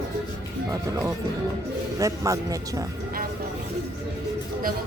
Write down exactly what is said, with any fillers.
Bottle opener. Rep magnet siya.